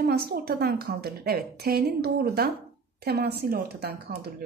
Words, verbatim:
temasla ortadan kaldırılır. Evet, T'nin doğrudan temasıyla ortadan kaldırılıyor.